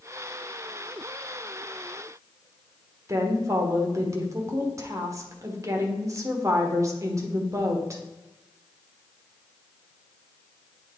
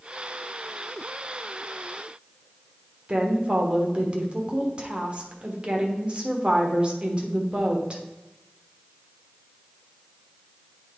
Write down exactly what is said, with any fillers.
Then followed the difficult task of getting the survivors into the boat.